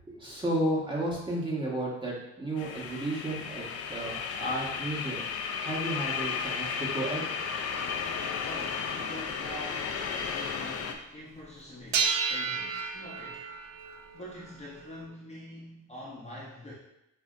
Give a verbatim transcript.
So I was thinking about that new exhibition at the art museum. Have you had a chance to go at? Well, uh, the impressionist paintings, not it, but it's definitely on my bit.